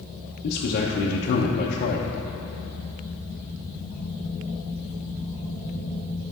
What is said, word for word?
This was actually determined by trial.